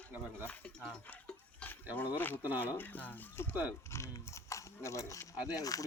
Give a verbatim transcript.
இங்கே பாருங்கதா எவ்வளோ தூரம் சுற்றினாலும் சுத்தாது இங்கே பாருங்க அது எங்கள்